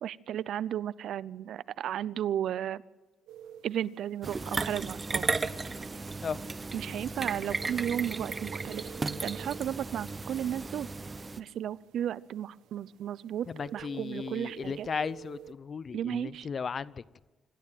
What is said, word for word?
واحد تالت عنده مثلا عنده ايفنت لازم يروح او خارج مع اصحابه، اه مش هينفع لو كل يوم بوقت مختلف، ده مش هعرف اظبط مع كل الناس دول. بس لو في وقت مح- مظ- مظبوط طب ما انت محكوم لكل اللي انت حاجة عايزه تقوله لي ليه ما ان انت هيمشي؟ لو عندك